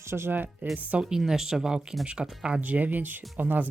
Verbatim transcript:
szczerze, są inne jeszcze wałki, na przykład A dziewięć o nazwie